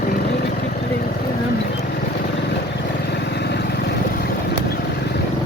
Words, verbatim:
(no speech)